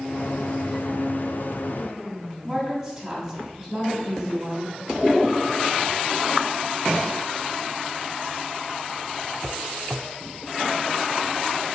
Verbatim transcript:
Margaret's task was not an easy one.